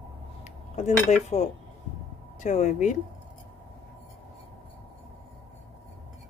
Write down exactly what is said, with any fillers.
غادي نضيفو توابل،